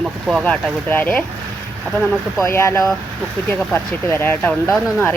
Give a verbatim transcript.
നമുക്ക് പോകാം കേട്ടോ കൂട്ടുകാരെ. അപ്പോൾ നമുക്ക് പോയാലോ? മുക്കുറ്റിയൊക്കെ പറിച്ചിട്ട് വരാം കേട്ടോ. ഉണ്ടോയെന്നൊന്നും അറിയില്ല.